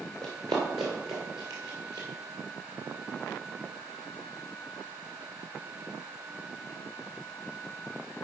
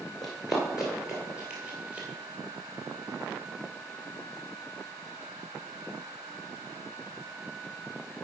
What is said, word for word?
(no speech)